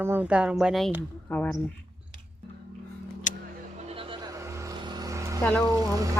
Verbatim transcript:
ઉતાર બનાવી સવારમાં. ચાલો हम